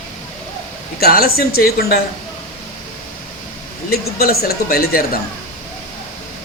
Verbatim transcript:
ఇక ఆలస్యం చేయకుండా అల్లిగుబ్బల సెలకు బయలుదేరదాం.